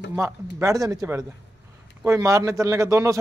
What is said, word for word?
बैठ जा नीचे बैठ जा, कोई मारने चलने का दोनों